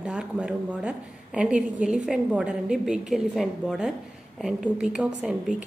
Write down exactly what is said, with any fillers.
dark maroon border, and ఇది elephant border అండి, big elephant border, and two peacocks and big